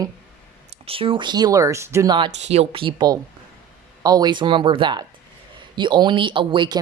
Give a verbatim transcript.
True healers do not heal people. Always remember that. You only awaken